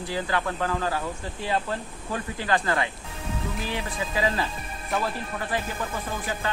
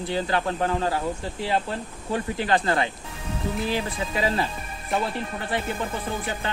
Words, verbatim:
जे यंत्र आपण बनवणार आहोत तर ते आपण खोल फिटिंग असणार आहे। तुम्ही शेतकऱ्यांना सव्वा तीन फुटाचा पेपर पसरवू शकता।